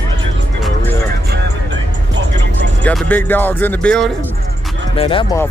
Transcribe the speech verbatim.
Yeah. Got the big dogs in the building. Man, that motherfucker.